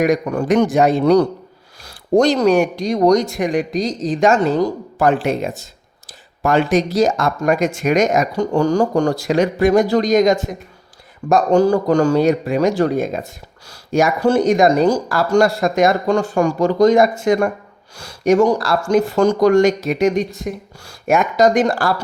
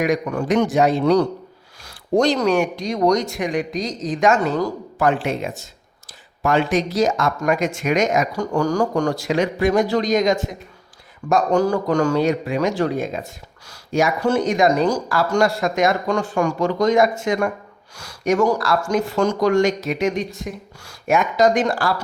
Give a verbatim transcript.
ছেড়ে কোনো দিন যায়নি। ওই মেয়েটি ওই ছেলেটি ইদানিং পাল্টে গেছে, পাল্টে গিয়ে আপনাকে ছেড়ে এখন অন্য কোনো ছেলের প্রেমে জড়িয়ে গেছে বা অন্য কোনো মেয়ের প্রেমে জড়িয়ে গেছে। এখন ইদানিং আপনার সাথে আর কোনো সম্পর্কই রাখছে না এবং আপনি ফোন করলে কেটে দিচ্ছে। একটা দিন আপ